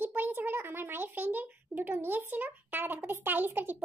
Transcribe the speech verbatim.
টিপ পরে নিচে হলো আমার মায়ের ফ্রেন্ডের দুটো মেয়ে ছিল, তারা দেখো কত স্টাইলিশ করে টিপ